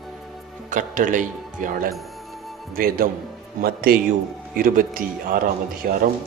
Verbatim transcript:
கட்டளை வியாழன். வேதம் மத்தேயு இருபத்தி ஆறாம் அதிகாரம்